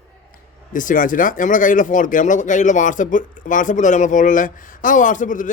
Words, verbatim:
Just കാണിച്ചില്ല. നമ്മുടെ കയ്യിലുള്ള ഫോൺ നമ്മളെ കയ്യിലുള്ള വാട്സപ്പ് വാട്സപ്പ് ഉണ്ടാവില്ല നമ്മളെ ഫോണിലുള്ള ആ വാട്സപ്പ് എടുത്തിട്ട്